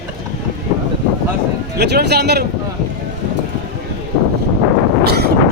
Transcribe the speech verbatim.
ఇలా చూడండి సార్ అందరూ.